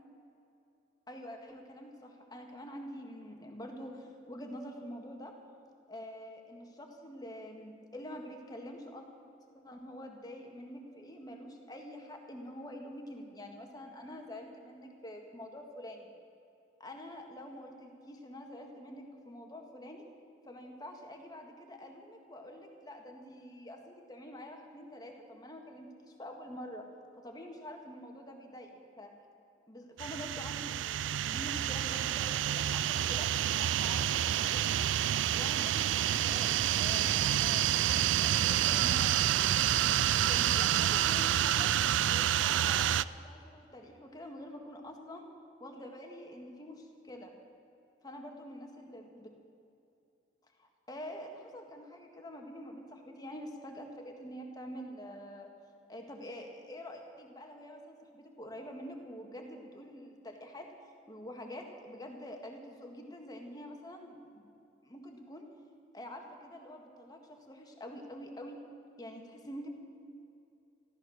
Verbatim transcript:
ايوه ايوه كلامك صح. انا كمان عندي م- برضو وجهة نظر في الموضوع ده. آه ان الشخص اللي اللي ما بيتكلمش اصلا هو اتضايق منك في ايه، ملوش اي حق ان هو يلومك. إن- يعني مثلا انا زعلت منك في في موضوع فلاني، انا لو ما قلتلكيش ان انا زعلت منك في موضوع فلاني، فما ينفعش اجي بعد كده الومك واقولك لا ده انتي اصل انتي بتعملي معايا واحد اتنين تلاته. طب ما انا ما كلمتكيش في اول مره، فطبيعي مش هعرف ان الموضوع ده بيضايقك. ف بز- فانا برضو عندي دي مشكله كده في الرأي. هي حصل خلاف ما ينفعش اعدي من غيرها، وانا لازم اقول خلاص. آه انا حصل بينا يعني حاجه معينه حصلت وبتاع، بشكل علمي وتاريخي وكده، من غير ما اكون اصلا واخده بالي ان في مشكله. فانا برضو من الناس اللي بت... آه اللي حصل كان حاجه كده ما بيني وما بين صاحبتي يعني، بس فجاه اتفاجئت ان هي بتعمل آه آه طب ايه إيه رايك بقى لو هي مثلا صاحبتك وقريبه منك وبجد بتقول تلقيحات وحاجات بجد قلة الذوق جدا، زي ان هي مثلا ممكن تكون آه عارفه كده اللي هو بتطلعك شخص وحش قوي قوي قوي، يعني تحس ان انت